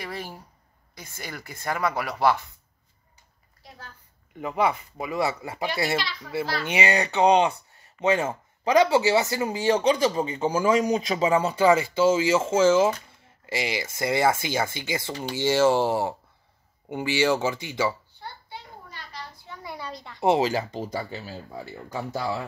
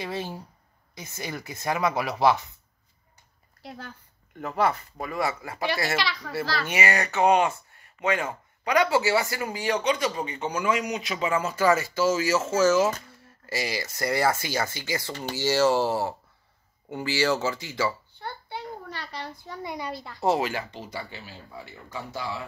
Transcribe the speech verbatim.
Bane es el que se arma con los buffs. ¿Qué buff? Los buffs, boluda, las partes de, de muñecos. Bueno, pará porque va a ser un video corto porque como no hay mucho para mostrar, es todo videojuego, eh, se ve así, así que es un video, un video cortito. Yo tengo una canción de Navidad. Oh, la puta que me parió, cantaba,